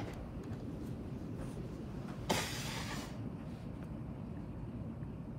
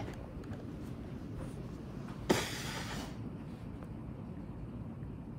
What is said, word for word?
(no speech)